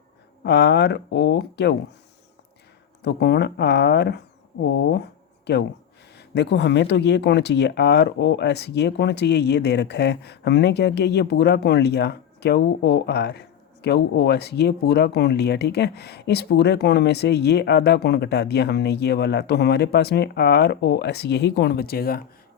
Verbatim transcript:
R O Q, तो कोण R O Q. देखो हमें तो ये कोण चाहिए आर ओ एस, ये कोण चाहिए, ये दे रखा है। हमने क्या किया, ये पूरा कोण लिया Q O R Q O S, ये पूरा कोण लिया, ठीक है। इस पूरे कोण में से ये आधा कोण घटा दिया हमने, ये वाला, तो हमारे पास में आर ओ एस यही कोण बचेगा।